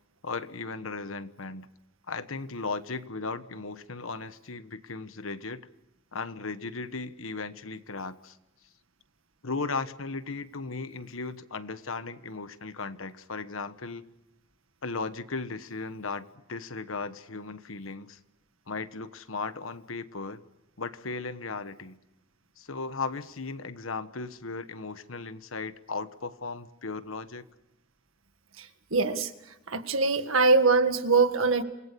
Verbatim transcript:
or even resentment. I think logic without emotional honesty becomes rigid, and rigidity eventually cracks. True rationality to me includes understanding emotional context. For example, a logical decision that disregards human feelings might look smart on paper but fail in reality. So, have you seen examples where emotional insight outperforms pure logic? Yes, actually, I once worked on a